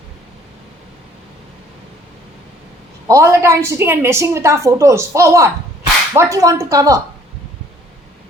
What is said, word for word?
All the time sitting and messing with our photos. For what? What you want to cover?